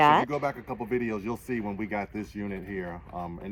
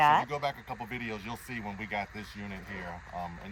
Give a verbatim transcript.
If you go back a couple videos, you'll see when we got this unit here. Um, and